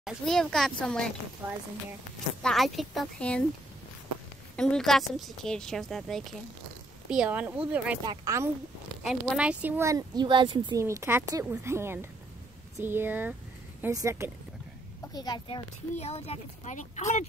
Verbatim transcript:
We have got some lanternflies in here that I picked up hand, and we've got some cicada shells that they can be on. We'll be right back. I'm, and when I see one, you guys can see me catch it with hand. See ya in a second. Okay, okay guys, there are two yellow jackets fighting. I'm gonna